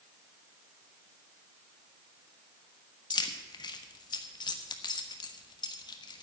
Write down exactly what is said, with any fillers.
(no speech)